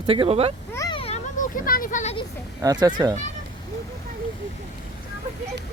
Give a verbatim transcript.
থেকে বাবা? হ্যাঁ, আমার মুখে পানি ফেলা দিছে। আচ্ছা আচ্ছা।